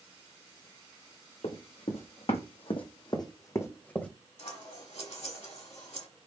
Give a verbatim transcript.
(no speech)